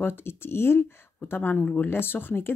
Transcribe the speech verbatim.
بط التقيل، وطبعا والجلاش سخن كده